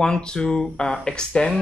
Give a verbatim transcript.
want to uh, extend